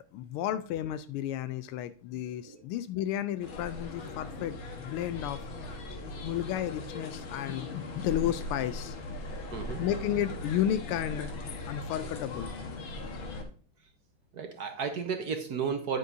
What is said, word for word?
world famous biryanis like this. This biryani represents the perfect blend of mulgai richness and Telugu spice, Mm-hmm. making it unique and unforgettable. Right. I, I think that it's known for